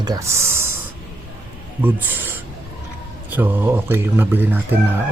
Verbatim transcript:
gas goods. So okay yung nabili natin na